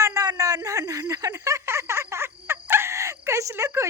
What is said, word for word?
no no no no no कसलं खुश